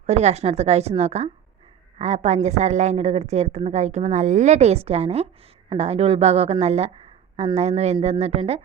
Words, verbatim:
ഒരു കഷ്ണം എടുത്ത് കഴിച്ച് നോക്കാം. ആ പഞ്ചസാരയെല്ലാം അതിൻ്റെ കൂടെ ചേർത്തൊന്ന് കഴിക്കുമ്പോൾ നല്ല ടേസ്റ്റാണ്. കണ്ടോ, അതിൻ്റെ ഉൾഭാഗമൊക്കെ നല്ല നന്നായി ഒന്ന് വെന്ത് വന്നിട്ടുണ്ട്.